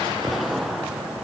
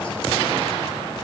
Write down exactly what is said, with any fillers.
(no speech)